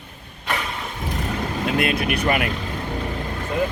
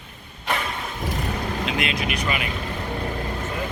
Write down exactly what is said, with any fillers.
And the engine is running.